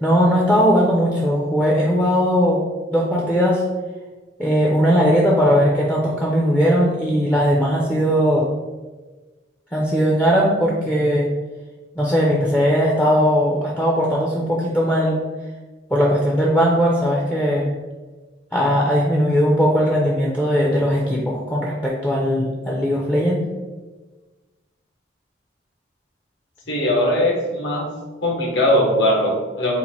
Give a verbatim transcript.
No, no he estado jugando mucho. Jugué- he jugado dos partidas, eh, una en la grieta para ver qué tantos cambios hubieron y las demás han sido, han sido en ARAM porque, no sé, mi P C ha estado, ha estado portándose un poquito mal por la cuestión del Vanguard. Sabes que ha, ha disminuido un poco el rendimiento de, de los equipos con respecto al, al League of Legends. Sí, ahora es más complicado jugarlo. O sea,